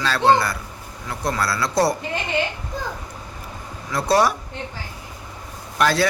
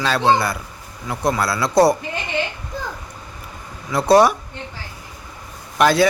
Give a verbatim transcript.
नाही बोलणार. नको मला नको नको पाहिजे.